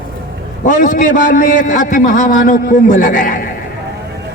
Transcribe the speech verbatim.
और उसके बाद में एक अति महामानव कुंभ लगाया।